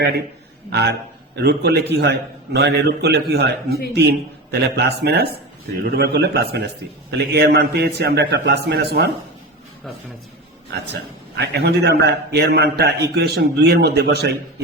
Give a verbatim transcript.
আর root করলে কি হয় নয় রুট করলে কি হয় তিন, তাহলে প্লাস মাইনাস থ্রি, রুট বের করলে প্লাস মাইনাস থ্রি, তাহলে এর মান পেয়েছি আমরা একটা প্লাস মাইনাস ওয়ান। আচ্ছা, এখন যদি আমরা এর মানটা ইকুয়েশন দুই এর মধ্যে বসাই,